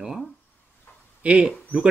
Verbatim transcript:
ඒ දුක